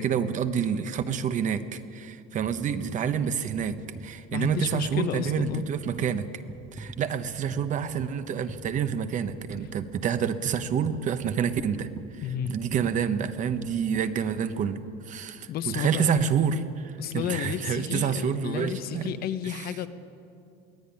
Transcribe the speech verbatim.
كده وبتقضي الخمس شهور هناك. فاهم قصدي؟ بتتعلم بس هناك. ما انما عنديش التسع شهور مشكله تقريبا انت اصلا. بتبقى في مكانك. لا بس تسع شهور بقى احسن من ان انت تبقى تقريبا في مكانك. انت بتحضر التسع شهور وبتبقى في مكانك انت. مهم. دي جمدان بقى، فاهم؟ دي ده الجمدان كله. بص هو وتخيل انا، تسع شهور. اصل انت انا أنت نفسي مش تسع فيه، شهور في اللي انا نفسي فيه الباشا. اي حاجه